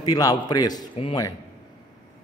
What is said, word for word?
Tem lá o preço, como é?